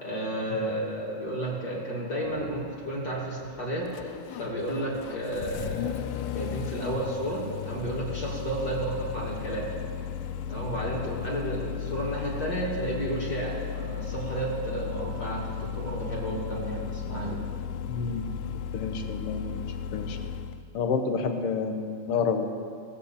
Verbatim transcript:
آه بيقول لك كان دايما ممكن تكون انت عارف استحالات، فبيقول لك آه جايبين في الاول صوره، تمام، بيقول لك الشخص ده لا يتوقف عن الكلام، تمام، وبعدين تقوم قلب الصوره الناحيه الثانيه تلاقيه بيقول شعر. الصفحه ديت موقعه برضه حلوه وممكن يعني اسمعها جدا. ماشي والله، ماشي. انا برضه بحب نقرا